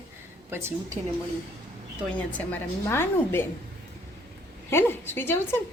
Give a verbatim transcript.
પછી ઉઠીને મળીએ. તો અહીંયા છે મારા માનું બેન, હે ને સુઈ જવું છે ને,